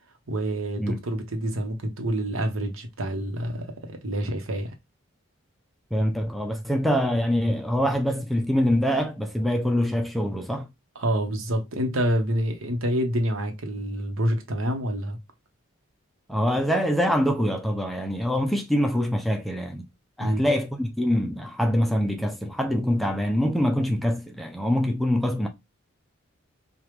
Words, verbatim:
مم. والدكتور بتدي زي ممكن تقول الافريج بتاع ال- اللي هي شايفاه يعني. فهمتك اه. بس انت يعني هو واحد بس في التيم اللي مضايقك، بس الباقي كله شايف شغله صح؟ اه بالظبط. انت ب... انت ايه الدنيا معاك، البروجكت تمام ولا؟ هو زي زي عندكم يعتبر، يعني هو مفيش تيم ما فيهوش مشاكل يعني. مم. هتلاقي في كل تيم حد مثلا بيكسل، حد بيكون تعبان، ممكن ما يكونش مكسل يعني، هو ممكن يكون غصب عنه.